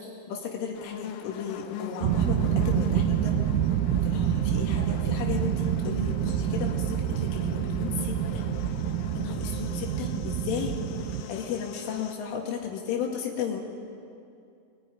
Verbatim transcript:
باصة كده للتحليق بتقول لي: "هو عم أحمد متأكد من التحليق ده؟" قُلت لها: "في إيه حاجة في حاجة يا بنتي؟" بتقول لي: "بُصّي كده." بصّيت لقيت لي كلمة بتقول سِتة. يا نهار أسود! سِتة إزاي؟ قالت لي: "أنا مش فاهمة بصراحة." قُلت لها: "طب إزاي بطة ستة و"